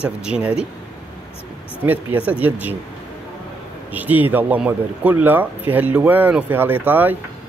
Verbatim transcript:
في الجين هذه ستمية بياسه ديال الجين جديده اللهم بارك، كلها فيها اللوان وفيها لي طاي